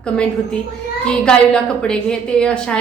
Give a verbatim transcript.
comment होती की गायूला कपडे घे, ते शाळेत